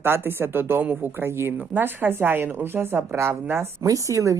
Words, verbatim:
повертатися додому в Україну. Наш хазяїн уже забрав нас. Ми сіли в